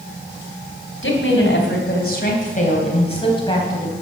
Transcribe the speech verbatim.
Dick made an effort, but his strength failed, and he slipped back to the